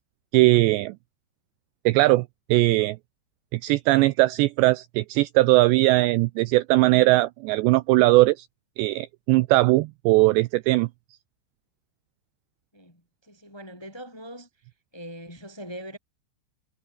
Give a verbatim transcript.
que, que claro, eh, existan estas cifras, que exista todavía en- de cierta manera en algunos pobladores eh, un tabú por este tema. Sí, sí, sí. Bueno, de todos modos, eh, yo celebro